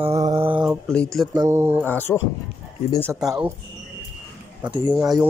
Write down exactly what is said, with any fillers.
Uh, platelet ng aso, even sa tao, pati nga yung